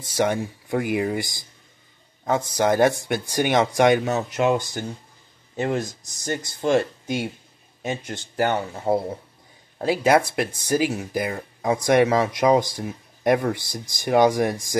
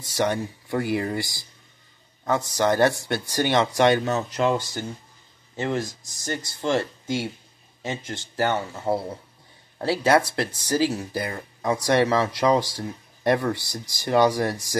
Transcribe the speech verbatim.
sun for years. Outside, that's been sitting outside Mount Charleston. It was six foot deep, inches down in the hole. I think that's been sitting there outside Mount Charleston ever since two thousand six.